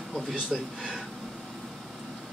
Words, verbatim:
obviously.